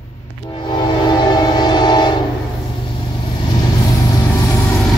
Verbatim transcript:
(no speech)